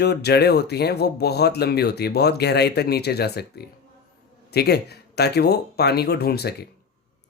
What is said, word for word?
जो जड़ें होती हैं वो बहुत लंबी होती है, बहुत गहराई तक नीचे जा सकती है, ठीक है, ताकि वो पानी को ढूंढ सके।